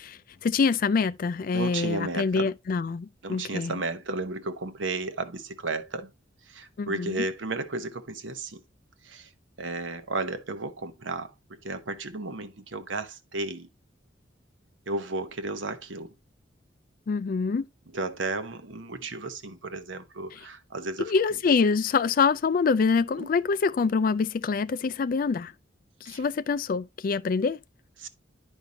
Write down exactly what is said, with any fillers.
Você tinha essa meta? Não Eh, tinha meta, aprender não, não tinha essa ok. meta. Eu lembro que eu comprei a bicicleta, Uhum. porque primeira coisa que eu pensei assim, eh: "Olha, eu vou comprar, porque a partir do momento em que eu gastei" "eu vou querer usar aquilo". Uhum. Então até um um motivo, assim, por exemplo, às vezes eu E fico e pen assim, só só só uma dúvida, né, como como é que você compra uma bicicleta sem saber andar? Que que você pensou? Que ia aprender? S